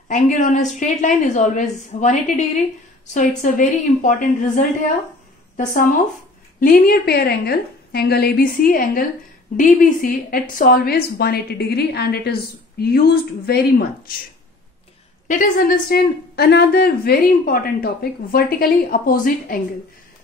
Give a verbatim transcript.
Angle on a straight line is always one hundred eighty degree. So it's a very important result here. The sum of linear pair angle, angle A B C, angle D B C, it's always one hundred eighty degree and it is used very much. Let us understand another very important topic, vertically opposite angle.